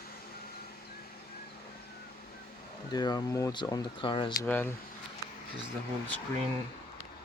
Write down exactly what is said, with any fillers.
There are modes on the car as well. This is the whole screen.